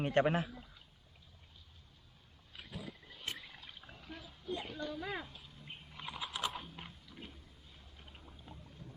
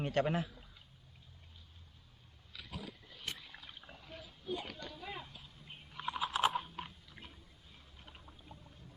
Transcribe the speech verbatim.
จับไปนะ